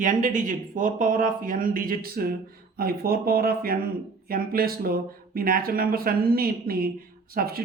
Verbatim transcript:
end digit four power of N digits four power of ఎన్ ఎన్ ప్లేస్లో మీ natural numbers అన్నిటిని substitute